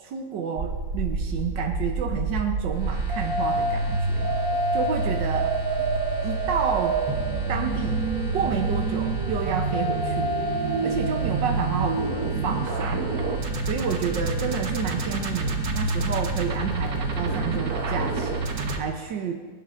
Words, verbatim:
出国旅行，感觉就很像走马看花的感觉，就会觉得一到当地过没多久又要飞回去，而且就没有办法好好的放松。所以我觉得真的是蛮建议你那时候可以安排两到三周的假期来去